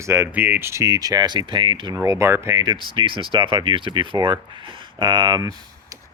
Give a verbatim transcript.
That V H T chassis paint and roll bar paint. It's decent stuff. I've used it before. Um,